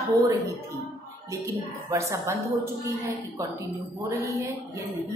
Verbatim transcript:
हो रही थी, लेकिन वर्षा बंद हो चुकी है कि कंटिन्यू हो रही है ये नहीं